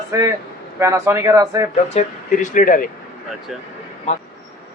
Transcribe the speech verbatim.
আছে প্যানাসনিকের আছে হচ্ছে তিরিশ লিটারে। আচ্ছা